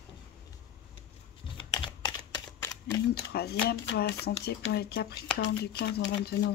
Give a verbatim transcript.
Une troisième pour la santé pour les Capricornes du quinze au vingt-deux novembre.